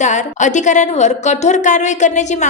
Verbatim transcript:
अधिकाऱ्यांवर कठोर कारवाई करण्याची